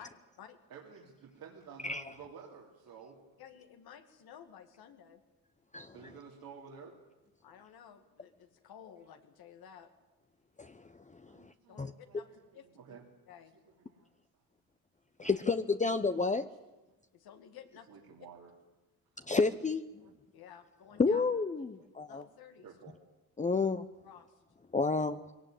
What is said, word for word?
Might, everything's dependent on the, the weather, so. Yeah, it might snow by Sunday. Is it gonna snow over there? I don't know. It, it's cold, I can tell you that. It's only getting up to fifty. Okay. Okay. It's gonna go down to what? It's only getting up to fifty. Yeah, going down to thirty. Mm. Wow.